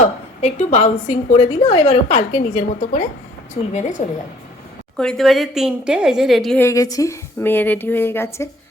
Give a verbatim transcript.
একটু বাউন্সিং করে দিল, এবারও কালকে নিজের মতো করে চুল বেঁধে চলে যাবে। ঘড়িতে বাজে তিনটে, এই যে রেডি হয়ে গেছি, মেয়ে রেডি হয়ে গেছে।